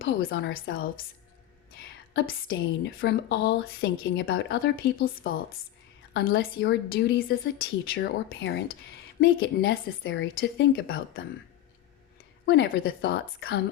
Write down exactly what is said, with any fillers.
impose on ourselves. Abstain from all thinking about other people's faults, unless your duties as a teacher or parent make it necessary to think about them. Whenever the thoughts come